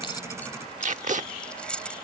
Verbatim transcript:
(no speech)